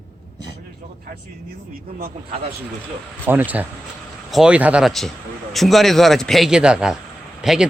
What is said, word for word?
저거 달 수 있는, 있는 만큼 다 다신 거죠? 어느 차? 거의 다 달았지. 중간에도 달았지. 백에다가 백에